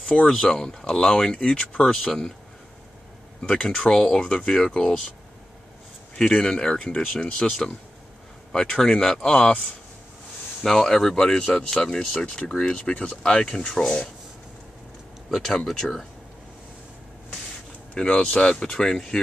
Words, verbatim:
four zone, allowing each person the control over the vehicle's heating and air conditioning system. By turning that off, now everybody's at seventy-six degrees because I control the temperature. You notice that between here